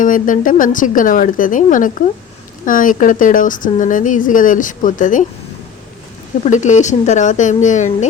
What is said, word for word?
ఏమైందంటే మంచిగా కనబడుతుంది మనకు, ఎక్కడ తేడా వస్తుంది అనేది ఈజీగా తెలిసిపోతుంది. ఇప్పుడు ఇట్లా వేసిన తర్వాత ఏం చేయండి,